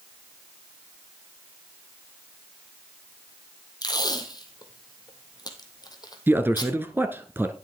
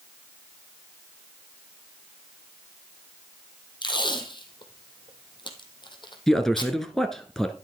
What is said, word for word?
The other side of what, Put?